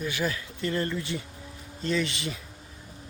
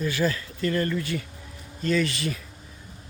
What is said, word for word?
że tyle ludzi jeździ